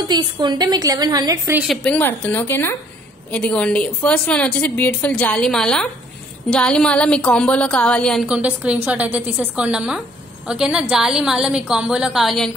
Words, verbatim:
తీసుకుంటే మీకు eleven hundred free shipping పడుతుంది. ఓకేనా, ఇదిగోండి ఫస్ట్ వన్ వచ్చేసి బ్యూటిఫుల్ జాలిమాల. జాలిమాల మీ కాంబోలో కావాలి అనుకుంటే స్క్రీన్ షాట్ అయితే తీసేసుకోండి అమ్మా. ఓకేనా, జాలిమాల మీ కాంబోలో కావాలి అనుకుంటే